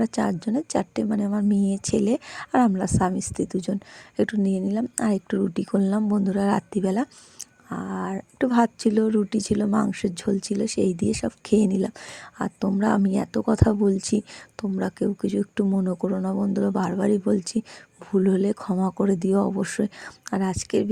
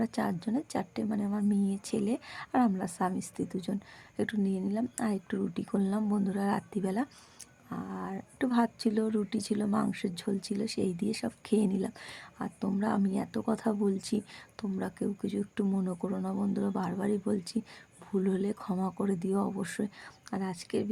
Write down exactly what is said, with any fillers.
চারজনের চারটে, মানে আমার মেয়ে, ছেলে আর আমরা স্বামী স্ত্রী দুজন। একটু নিয়ে নিলাম আর একটু রুটি করলাম বন্ধুরা রাত্রিবেলা, আর একটু ভাত ছিল, রুটি ছিল, মাংসের ঝোল ছিল, সেই দিয়ে সব খেয়ে নিলাম। আর তোমরা, আমি এত কথা বলছি, তোমরা কেউ কিছু একটু মনে করো না বন্ধুরা, বারবারই বলছি, ভুল হলে ক্ষমা করে দিও অবশ্যই। আর আজকের